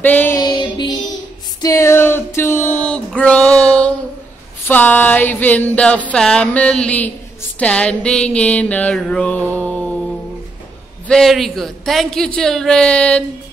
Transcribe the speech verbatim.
baby, still to grow. Five in the family, standing in a row. Very good. Thank you, children.